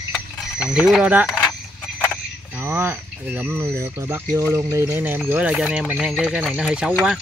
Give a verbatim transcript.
còn thiếu đó đó. Đó, lụm được rồi bắt vô luôn đi để anh em gửi lại cho anh em mình hen, cái cái này nó hơi xấu quá.